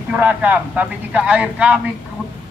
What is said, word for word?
curahkan, tapi jika air kami